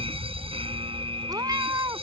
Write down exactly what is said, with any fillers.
(no speech)